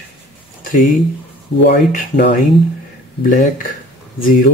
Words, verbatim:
three, white nine, black zero.